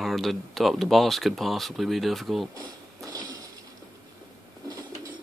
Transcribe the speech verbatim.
or the the boss could possibly be difficult.